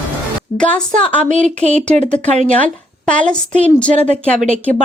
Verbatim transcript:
Gaza America ഏറ്റെടുത്ത് കഴിഞ്ഞാൽ Palestine ജനതയ്ക്ക് അവിടേക്ക്